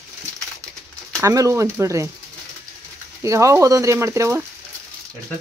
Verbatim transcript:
ಆಮೇಲೆ ಹೂ ಅಂತ ಬಿಡ್ರಿ ಈಗ ಹಾವು ಹೋದಂದ್ರೆ ಏನು ಮಾಡ್ತೀರವ